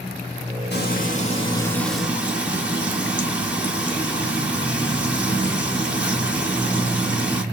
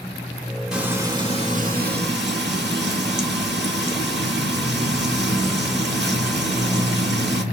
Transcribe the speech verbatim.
(no speech)